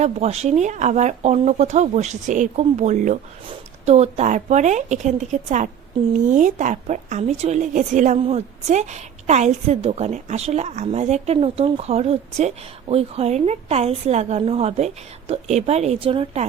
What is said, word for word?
বসেনি, আবার অন্য কোথাও বসেছে এরকম বলল। তো তারপরে এখান থেকে চাট নিয়ে তারপর আমি চলে গেছিলাম হচ্ছে টাইলসের দোকানে। আসলে আমার একটা নতুন ঘর হচ্ছে, ওই ঘরে না টাইলস লাগানো হবে, তো এবার এই জন্য